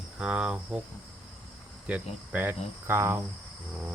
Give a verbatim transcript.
ห้าหกเจ็ดแปดเก้า